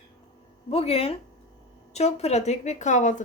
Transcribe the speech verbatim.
Bugün çok pratik bir kahvaltı